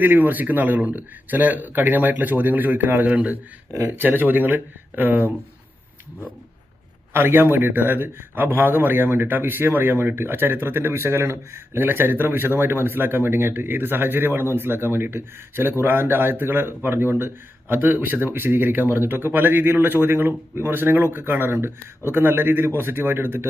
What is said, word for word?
ഇതിൽ വിമർശിക്കുന്ന ആളുകളുണ്ട്. ചില കഠിനമായിട്ടുള്ള ചോദ്യങ്ങൾ ചോദിക്കുന്ന ആളുകളുണ്ട്. ചില ചോദ്യങ്ങൾ അറിയാൻ വേണ്ടിയിട്ട്, അതായത് ആ ഭാഗം അറിയാൻ വേണ്ടിയിട്ട്, ആ വിഷയം അറിയാൻ വേണ്ടിയിട്ട്, ആ ചരിത്രത്തിൻ്റെ വിശകലനം അല്ലെങ്കിൽ ആ ചരിത്രം വിശദമായിട്ട് മനസ്സിലാക്കാൻ വേണ്ടിയിട്ട്, ഏത് സാഹചര്യമാണെന്ന് മനസ്സിലാക്കാൻ വേണ്ടിയിട്ട് ചില ഖുർആൻ്റെ ആയത്തുകളെ പറഞ്ഞുകൊണ്ട് അത് വിശദ വിശദീകരിക്കാൻ പറഞ്ഞിട്ടൊക്കെ പല രീതിയിലുള്ള ചോദ്യങ്ങളും വിമർശനങ്ങളും ഒക്കെ കാണാറുണ്ട്. അതൊക്കെ നല്ല രീതിയിൽ പോസിറ്റീവായിട്ട് എടുത്തിട്ട്